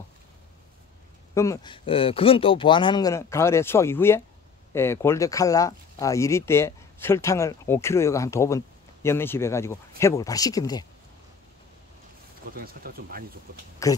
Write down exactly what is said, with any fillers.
그럼 어, 그건 또 보완하는 거는 가을에 수확 이후에 에, 골드 칼라 아, 일 리터에 설탕을 오 킬로그램 한 두 번 연면식 해가지고 회복을 바로 시키면 돼. 보통 설탕 좀 많이 줬거든요. 그렇지.